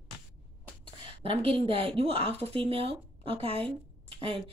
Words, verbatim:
But I'm getting that you are alpha female, okay? And